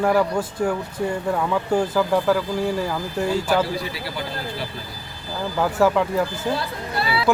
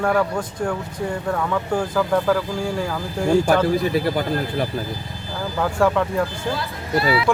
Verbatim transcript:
আপনারা বসছে উঠছে, এবার আমার তো সব ব্যাপারে কোনো ইয়ে নেই। আমি তো এই চার ডেকে পাঠানো হয়েছিল আপনাকে বাদশাহ পার্টি অফিসে।